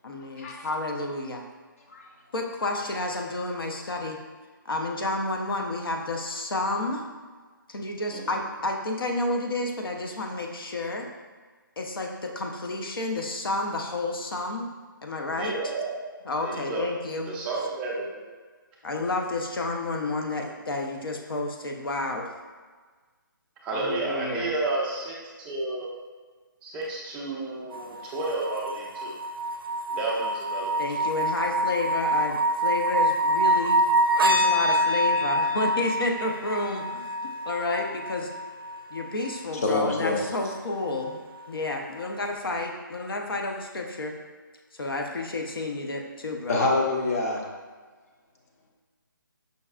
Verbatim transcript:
Amen. Hallelujah. Quick question as I'm doing my study. Um, in John one one, we have the sum. Can you just, I, I think I know what it is, but I just want to make sure. It's like the completion, the sum, the whole sum. Am I right? Yes. Okay, the, thank you. The sum. I love this John one one that, that you just posted. Wow. Hallelujah. And he uh, six to six to twelve, I believe, too. That one's another. Thank you. And high flavor. Uh, flavor is really, there's a lot of flavor when he's in the room. All right? Because you're peaceful, bro. And that's so cool. Yeah. We don't got to fight. We don't got to fight over scripture. So I appreciate seeing you there too, bro. Hallelujah.